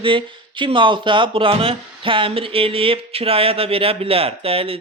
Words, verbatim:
Kim alsa buranı təmir eləyib kiraya da verə bilər. Dəyərli